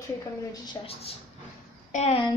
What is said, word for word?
Kilka minut de teste. And